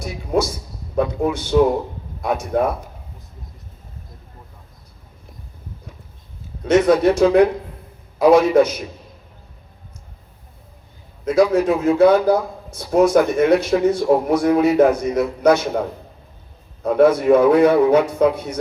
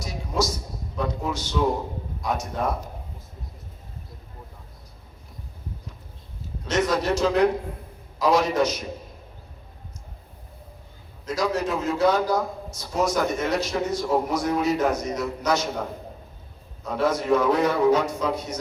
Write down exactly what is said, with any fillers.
mosque, but also at the Muslim district headquarters. Ladies and gentlemen, our leadership. The government of Uganda sponsored the elections of Muslim leaders in the national. And as you are aware, we want to thank His